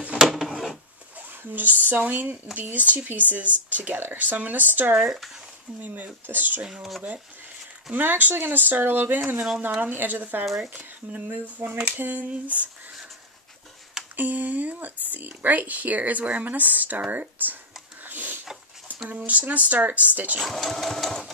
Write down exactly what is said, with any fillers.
I'm just sewing these two pieces together. So I'm going to start, let me move the string a little bit. I'm actually going to start a little bit in the middle, not on the edge of the fabric. I'm going to move one of my pins. And let's see, right here is where I'm going to start. And I'm just going to start stitching.